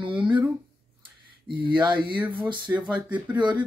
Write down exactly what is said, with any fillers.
número, e aí você vai ter prioridade.